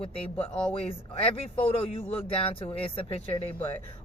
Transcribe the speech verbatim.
with their butt always. Every photo you look down to, it's a picture of their butt.